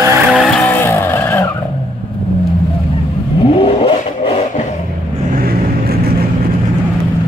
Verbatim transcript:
(no speech)